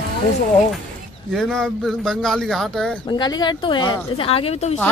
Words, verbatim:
खुश रहो। ये ना बंगाली घाट है। बंगाली घाट तो है। हाँ। जैसे आगे भी तो